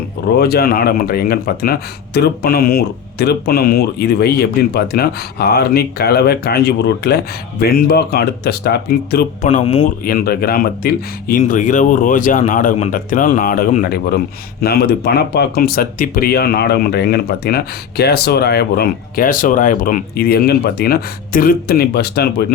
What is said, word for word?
ரோஜா நாடகமன்றம் எங்கன்னு பார்த்தீங்கன்னா திருப்பனமூர் திருப்பனமூர் இது வை எப்படின்னு பார்த்தீங்கன்னா ஆர்னி கலவை காஞ்சிபுரம் ரூட்டில் வெண்பாக்கம் அடுத்த ஸ்டாப்பிங் திருப்பனமூர் என்ற கிராமத்தில் இன்று இரவு ரோஜா நாடகமன்றத்தினால் நாடகம் நடைபெறும். நமது பணப்பாக்கம் சக்தி பிரியா நாடகமன்றம் எங்கன்னு பார்த்தீங்கன்னா கேசவராயபுரம் கேசவராயபுரம் இது எங்கன்னு பார்த்தீங்கன்னா திருத்தணி பஸ் ஸ்டாண்ட் போயிட்டு